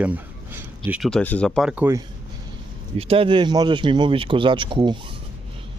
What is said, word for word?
Gdzieś tutaj sobie zaparkuj i wtedy możesz mi mówić, kozaczku,